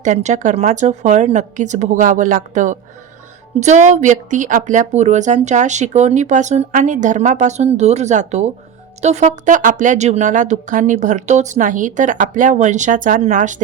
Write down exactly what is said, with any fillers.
त्यांच्या कर्माचं फळ नक्कीच भोगावं लागतं. जो व्यक्ती आपल्या पूर्वजांच्या शिकवणीपासून आणि धर्मापासून दूर जातो तो फक्त आपल्या जीवनाला दुःखांनी भरतोच नाही तर आपल्या वंशाचा नाश